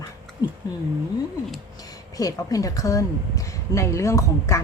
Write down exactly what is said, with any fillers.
เพจออฟเพนทาเคิลในเรื่องของการ